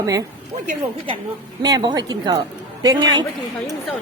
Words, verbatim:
แม่พวกเก็บลงคือกันเนาะแม่บอกให้กินข้าวเตียงไงไปกินข้าวยังโสด